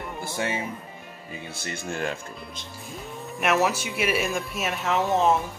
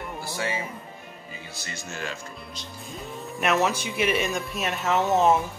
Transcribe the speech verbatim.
the same. You can season it afterwards. Now once you get it in the pan, how long